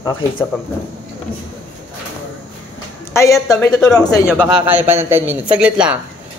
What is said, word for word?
Okay, isa pa. Ay, eto, may tuturo ako sa inyo. Baka kaya pa ng ten minutes. Saglit lang.